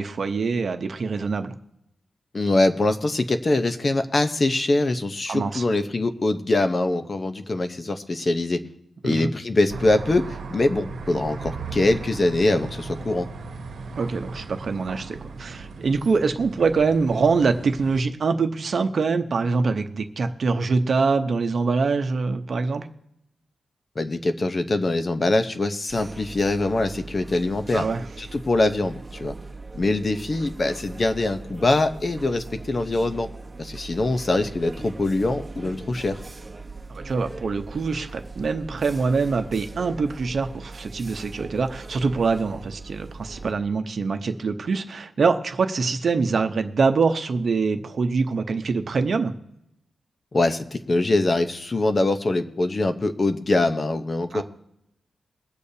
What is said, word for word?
les foyers à des prix raisonnables. Ouais, pour l'instant, ces capteurs, ils restent quand même assez chers et sont Ah surtout dans mince. les frigos haut de gamme, hein, ou encore vendus comme accessoires spécialisés. Et les Mmh. prix baissent peu à peu, mais bon, faudra encore quelques années avant que ce soit courant. OK, donc je suis pas prêt de m'en acheter, quoi. Et du coup, est-ce qu'on pourrait quand même rendre la technologie un peu plus simple quand même? Par exemple avec des capteurs jetables dans les emballages, heu, par exemple? Bah, des capteurs jetables dans les emballages, tu vois, simplifierait vraiment la sécurité Bah alimentaire, ouais. surtout pour la viande, tu vois. Mais le défi, bah, c'est de garder un coût bas et de respecter l'environnement, parce que sinon, ça risque d'être trop polluant ou même trop cher. Ah bah, tu vois, bah, pour le coup, je serais même prêt moi-même à payer un peu plus cher pour ce type de sécurité-là, surtout pour la viande en fait, ce qui est le principal aliment qui m'inquiète le plus. D'ailleurs, tu crois que ces systèmes, ils arriveraient d'abord sur des produits qu'on va qualifier de premium? Ouais, ces technologies, elles arrivent souvent d'abord sur les produits un peu haut de gamme, hein, ou même encore Ah.